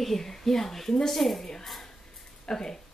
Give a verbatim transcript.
Here, yeah, like in this area. Okay,